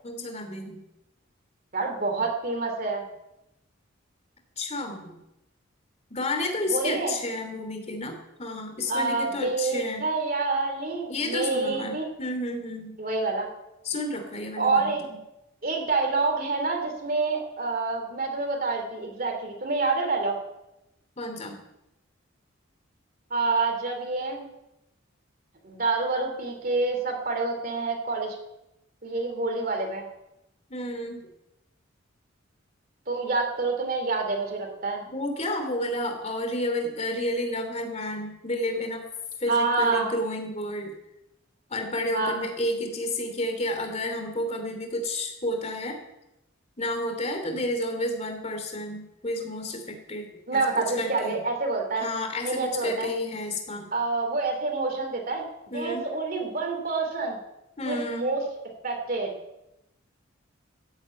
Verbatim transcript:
कुछ से गाने। यार बहुत फेमस है। अच्छा, गाने तो इसके वही है। अच्छे हैं मूवी के ना। हाँ, इस वाले के तो आगे अच्छे हैं। ख्याली ये तो सुना हुआ है। मेरी, हम्म हम्म हम्म। वही वाला। सुन रखा है ये वाला और गाना तो। एक एक डायलॉग है ना जिसमें आ, मैं तुम्हें बता रही थी एग्जैक्टली exactly, तुम्हें याद है डायलॉग? कौन सा? हाँ, जब ये दारू वारू पी के सब पड़े होते हैं कॉलेज, यही होली वाले में। हम्म। तुम याद करो, तुम्हें याद है मुझे लगता है। वो क्या, वो वाला और real really love her man, believe in a physically हाँ ग्रोइंग वर्ल्ड। और बड़े होकर मैं हाँ एक ही चीज सीखी है कि अगर हमको कभी भी कुछ होता है, ना होता है, तो there is always one person who is most affected, मैं ऐसा कुछ बताती हूँ इसके करके। आगे ऐसे बोलता है। हाँ, ऐसे नहीं, कुछ ऐसे बोलता करके है। ही है इसका। आ, वो ऐसे इमोशन देता है, there is hmm only one person who is hmm. Most affected.